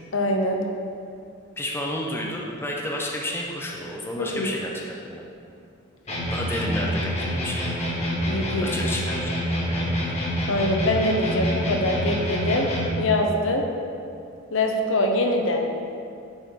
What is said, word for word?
Aynen. Pişmanlığını duydu. Belki de başka bir şeyin kurşunu. O zaman Hı başka bir şey hı. gelecek aklına. Daha derinlerde bekleyen bir şey. Hı hı. Açık çıkar. Aynen. Ben de diyeceğim bu kadar bekledim. Yazdı. Let's go. Yeniden.